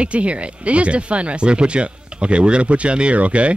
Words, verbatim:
like to hear it. It's just okay. a fun recipe. We're gonna put you. Okay, we're gonna put you on the air. Okay.